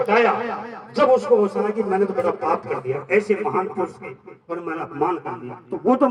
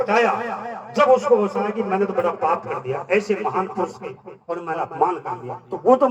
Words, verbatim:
जब उसको होश आया कि मैंने तो बड़ा पाप कर दिया, ऐसे महान पुरुष के और मैंने अपमान कर दिया, तो वो तो